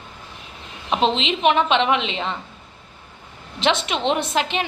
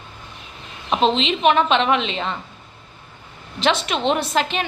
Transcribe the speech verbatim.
அப்போ உயிர் போனால் பரவாயில்லையா? ஜஸ்ட் ஒரு செகண்ட்